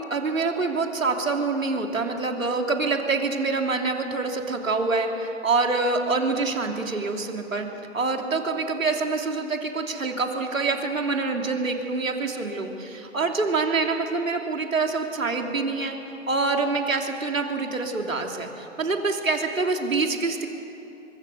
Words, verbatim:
अभी मेरा कोई बहुत साफ-सा मूड नहीं होता मतलब अ, कभी लगता है कि जो मेरा मन है वो थोड़ा-सा थका हुआ है और और मुझे शांति चाहिए उस समय पर। और तो कभी-कभी ऐसा महसूस होता है कि कुछ हल्का-फुल्का या फिर मैं मनोरंजन देख लूँ या फिर सुन लूँ। और जो मन है ना मतलब मेरा पूरी तरह से उत्साहित भी नहीं है और मैं कह सकती हूँ ना पूरी तरह से उदास है। मतलब बस कह सकते हो बस बीच की स्थिति